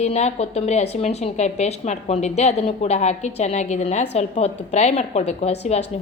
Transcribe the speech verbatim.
ಪುದೀನ ಕೊತ್ತಂಬರಿ ಹಸಿಮೆಣಸಿನಕಾಯಿ ಪೇಸ್ಟ್ ಮಾಡ್ಕೊಂಡಿದ್ದೆ, ಅದನ್ನು ಕೂಡ ಹಾಕಿ ಚೆನ್ನಾಗಿ ಇದನ್ನು ಸ್ವಲ್ಪ ಹೊತ್ತು ಫ್ರೈ ಮಾಡ್ಕೊಳ್ಬೇಕು. ಹಸಿ ವಾಸನೆ